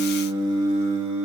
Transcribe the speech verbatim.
(no speech)